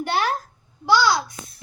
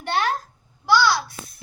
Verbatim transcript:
the box.